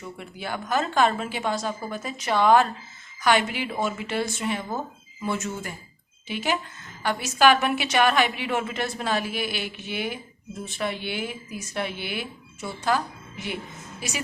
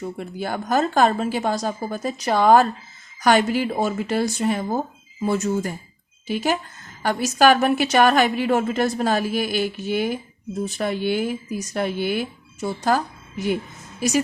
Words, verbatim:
Show कर दिया। अब हर कार्बन के पास आपको पता है चार हाइब्रिड ऑर्बिटल्स जो हैं वो मौजूद हैं, ठीक है। अब इस कार्बन के चार हाइब्रिड ऑर्बिटल्स बना लिए, एक ये, दूसरा ये, तीसरा ये, चौथा ये। इसी